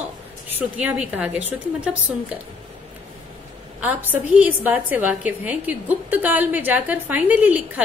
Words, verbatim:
श्रुतियां भी कहा गया। श्रुति मतलब सुनकर। आप सभी इस बात से वाकिफ हैं कि गुप्त काल में जाकर फाइनली लिखा